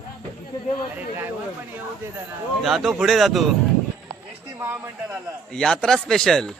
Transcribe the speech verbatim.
जातो पुढे जातो. एसटी महामंडळाला यात्रा स्पेशल.